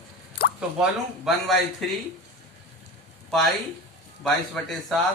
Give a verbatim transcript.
तो volume one by three pi बाईस बटे सात